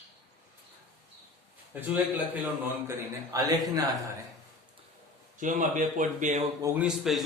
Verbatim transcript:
હજુ એક લખેલો નોંધ કરીને આલેખના આધારે જેમાં બે પોઈન્ટ બે ઓગણીસ પેજ